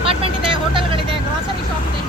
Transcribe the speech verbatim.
Apartment ಇದೆ, ಹೋಟೆಲ್ಗಳಿದೆ, grocery shop ಇದೆ.